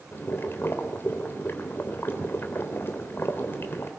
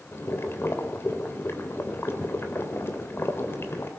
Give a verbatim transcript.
(no speech)